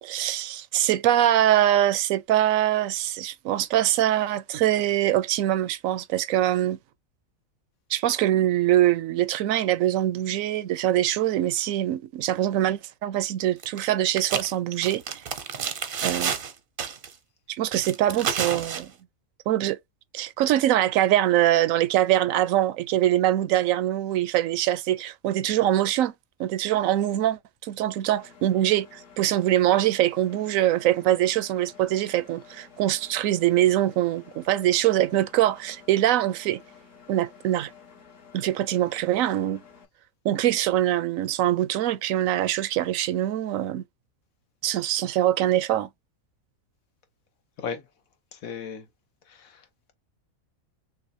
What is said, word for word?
C'est pas, c'est pas, c'est- je pense pas ça très optimum, je pense, parce que euh, je pense que le- l'être humain, il a besoin de bouger, de faire des choses, mais si j'ai l'impression que maintenant c'est tellement facile de tout faire de chez soi sans bouger, euh, je pense que c'est pas bon pour, pour nous. Parce que quand on était dans la caverne, euh, dans les cavernes avant, et qu'il y avait les mammouths derrière nous, et il fallait les chasser, on était toujours en motion, on était toujours en mouvement, tout le temps, tout le temps. On bougeait. Pour si on voulait manger, il fallait qu'on bouge, euh, il fallait qu'on fasse des choses. Si on voulait se protéger, il fallait qu'on construise des maisons, qu'on qu'on fasse des choses avec notre corps. Et là, on fait, on a, on a- on fait pratiquement plus rien. On, on clique sur, une, sur un bouton et puis on a la chose qui arrive chez nous euh, sans, sans faire aucun effort. Ouais, c'est